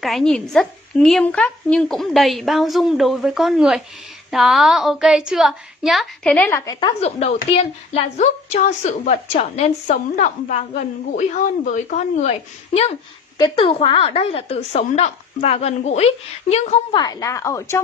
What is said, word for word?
cái nhìn rất nghiêm khắc nhưng cũng đầy bao dung đối với con người. Đó, ok chưa nhá? Thế nên là cái tác dụng đầu tiên là giúp cho sự vật trở nên sống động và gần gũi hơn với con người. Nhưng cái từ khóa ở đây là từ sống động và gần gũi, nhưng không phải là ở trong